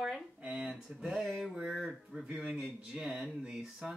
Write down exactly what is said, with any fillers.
Lauren. And today we're reviewing a gin, the Sun